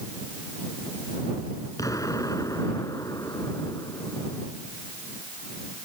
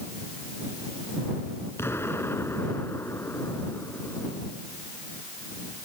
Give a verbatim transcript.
(no speech)